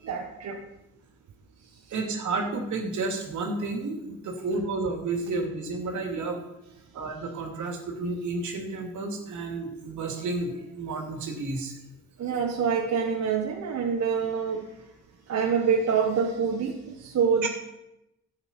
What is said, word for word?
that trip? It's hard to pick just one thing. The food was obviously amazing, but I love uh, the contrast between ancient temples and bustling modern cities. Yeah, so I can imagine, and uh, I am a bit of the foodie, so